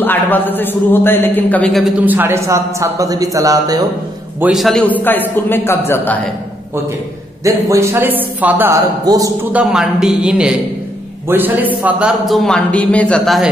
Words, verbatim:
आठ बजे से शुरू होता है, लेकिन कभी कभी तुम साढ़े सात सात बजे भी चला आते हो। वैशाली उसका स्कूल में कब जाता है? Okay, then वैशाली's father goes to the Mandi in A, वैशाली's father जो मंडी में जाता है